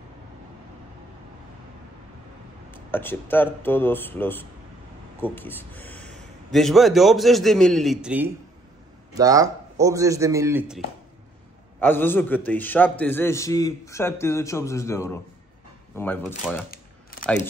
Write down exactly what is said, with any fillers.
Aceptar todos los cookies. Deci, bă, de optzeci de mililitri, da? optzeci de mililitri. Ați văzut cât e? șaptezeci și șaptezeci optzeci de euro. Nu mai văd foaia. Aici.